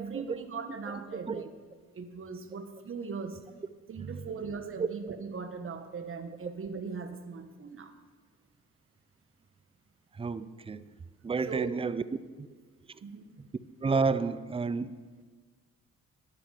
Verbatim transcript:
everybody got adopted. Like it was what few years, three to four years, everybody got adopted, and everybody has a smartphone now. Okay. But in So a way, people are uh,